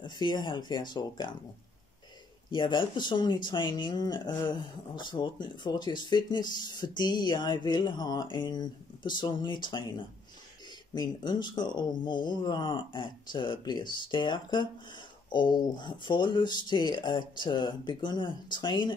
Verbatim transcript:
fireoghalvfjerds år gammel. Jeg har valgt personlig træning øh, hos Fortius Fitness, fordi jeg ville have en personlig træner. Min ønske og mål var at øh, blive stærkere og få lyst til at øh, begynde at træne